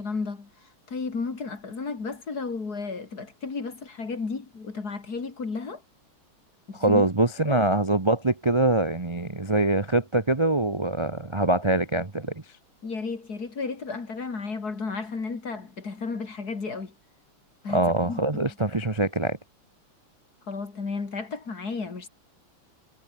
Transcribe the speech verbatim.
جامدة. طيب ممكن استأذنك بس لو تبقى تكتب لي بس الحاجات دي وتبعتها لي كلها بصورة. خلاص بص انا هظبط لك كده يعني زي خطة كده وهبعتها لك يعني متقلقيش. يا ريت يا ريت ويا ريت تبقى متابع معايا برضو، انا عارفة ان انت بتهتم بالحاجات دي قوي، اه اه فهتساعدني خلاص فيها. قشطة مفيش مشاكل عادي. خلاص تمام، تعبتك معايا، مش